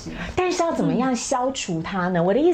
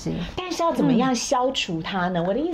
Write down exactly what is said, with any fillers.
但是要怎么样消除它呢？我的意思